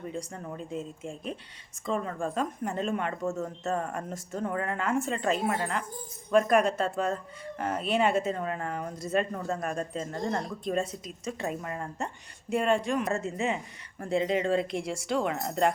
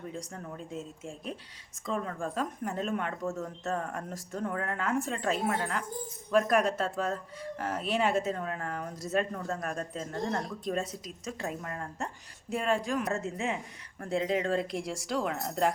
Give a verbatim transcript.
ವೀಡಿಯೋಸ್ನ ನೋಡಿದೆ ಈ ರೀತಿಯಾಗಿ ಸ್ಕ್ರೋಲ್ ಮಾಡುವಾಗ ಮನೇಲೂ ಮಾಡ್ಬೋದು ಅಂತ ಅನ್ನಿಸ್ತು. ನೋಡೋಣ, ನಾನು ಸಲ ಟ್ರೈ ಮಾಡೋಣ, ವರ್ಕ್ ಆಗುತ್ತಾ ಅಥವಾ ಏನಾಗುತ್ತೆ ನೋಡೋಣ, ಒಂದು ರಿಸಲ್ಟ್ ನೋಡ್ದಂಗೆ ಆಗುತ್ತೆ ಅನ್ನೋದು ನನಗೂ ಕ್ಯೂರಿಯಾಸಿಟಿ ಇತ್ತು, ಟ್ರೈ ಮಾಡೋಣ ಅಂತ. ದೇವರಾಜು ಮರದಿಂದ ಒಂದು ಎರಡು ಎರಡೂವರೆ ಕೆ ಜಿಯಷ್ಟು ದ್ರಾಕ್ಷಿ